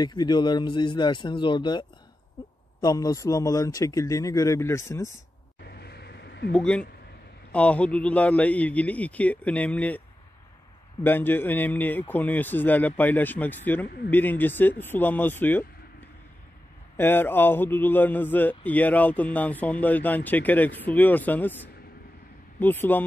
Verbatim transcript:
Videolarımızı izlerseniz orada damla sulamaların çekildiğini görebilirsiniz. Bugün ahududularla ilgili iki önemli, bence önemli konuyu sizlerle paylaşmak istiyorum. Birincisi sulama suyu. Eğer ahududularınızı yer altından, sondajdan çekerek suluyorsanız bu sulama